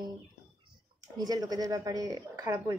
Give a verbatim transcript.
নিজের লোকেদের ব্যাপারে খারাপ বলছি।